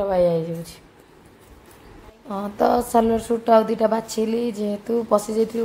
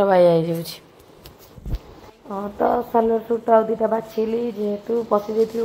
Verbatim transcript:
आई जाऊँ तो सलवार सूट आ दुटा बाछिली जेहेतु पशि जाइए